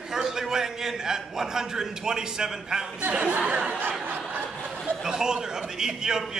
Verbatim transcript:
Currently weighing in at one hundred twenty-seven pounds, the holder of the Ethiopian